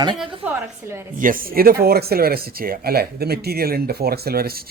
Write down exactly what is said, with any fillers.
Yes, ഇത് four Excel വരെ stitch ചെയ്യാം അല്ലേ. ഇത് മെറ്റീരിയൽ ഉണ്ട് ഫോർ എക്സൽ വരെ സ്റ്റിച്ച്